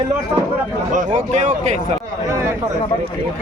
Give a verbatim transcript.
okay okay